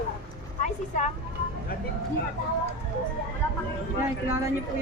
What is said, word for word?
Hi, si Sam. Wala pa kayo. Kilala niyo po